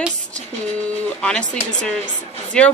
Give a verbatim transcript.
who honestly deserves zero